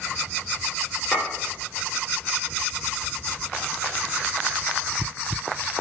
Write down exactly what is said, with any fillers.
(no speech)